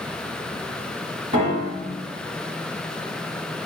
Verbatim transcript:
(no speech)